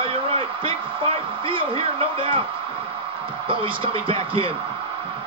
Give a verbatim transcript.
You're right. Big fight deal here, no doubt. Oh, he's coming back in.